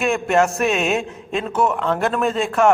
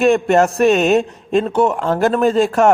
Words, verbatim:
के प्यासे इनको आंगन में देखा